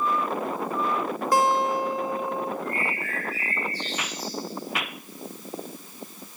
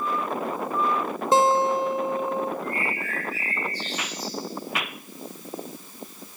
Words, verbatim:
(no speech)